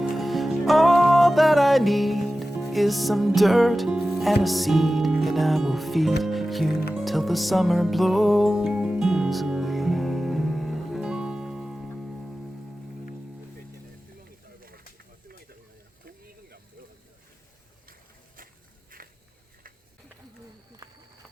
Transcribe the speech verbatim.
All that I need is some dirt and a seed, and I will feed you till the summer blows away.